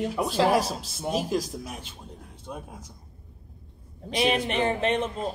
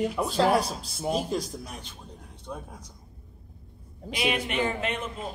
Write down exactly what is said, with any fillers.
I wish I had some sneakers to match one of these. Do I got some? And they're available